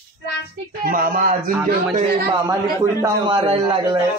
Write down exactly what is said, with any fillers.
मामा अजून जेवतोय. मामाने फुल ताव मारायला लागलाय.